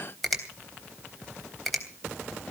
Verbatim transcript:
(no speech)